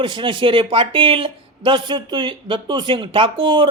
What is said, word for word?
Krishna Shere Patil, Dattu दत्तूसिंग Thakur,